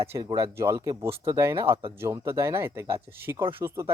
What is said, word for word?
গাছের গোড়ার জলকে বসতে দেয় না, অর্থাৎ জমতে দেয় না, এতে গাছের শিকড় সুস্থ থাকে।